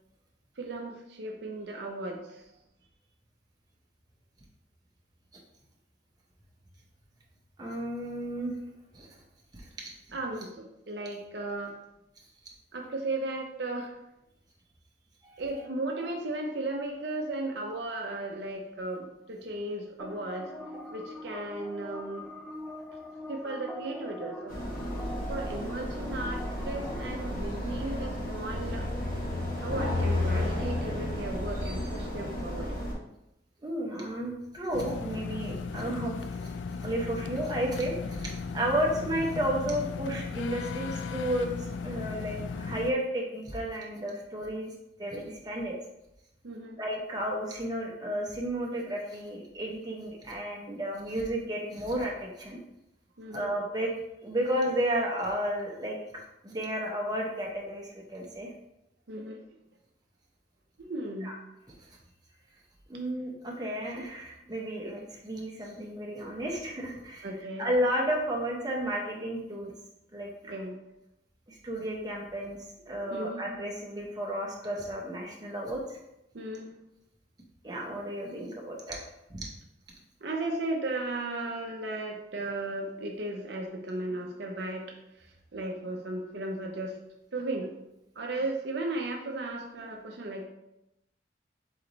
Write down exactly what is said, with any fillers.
films shaping the awards. Um, Also, like uh, I have to say that uh, it motivates even filmmakers and our uh, like uh, to chase awards, which can um, stifle the creativity also. For emerging artists and winning a small award can validate even their work and push them forward. Mm, true, maybe uh, only for few, I feel. Awards might also push industries towards uh, like higher technical and uh, storytelling standards, Mm-hmm. like how cine- uh, cinematography, editing, and uh, music get more attention. Mm-hmm. Uh, be- because they are uh, like they are award categories, we can say. Mm-hmm. Hmm. Mm, okay, maybe let's be something very honest. A Okay. lot of awards are marketing tools like Yeah. studio campaigns uh, Mm-hmm. aggressively for Oscars or national awards. Mm. Yeah, what do you think about that? As I said, uh, that uh, it is has become an Oscar bite. Like for some films are just to win, or else even I have to ask a question like